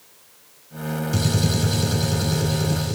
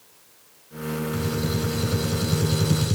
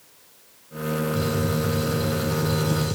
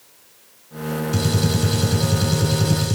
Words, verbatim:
(no speech)